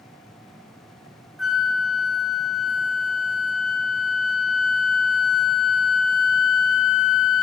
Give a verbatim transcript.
(no speech)